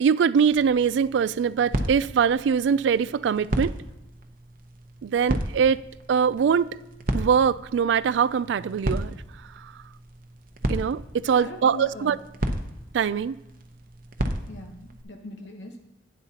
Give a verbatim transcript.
You could meet an amazing person, but if one of you isn't ready for commitment, then it uh, won't work no matter how compatible you are. You know, it's all also about timing. Yeah, definitely is.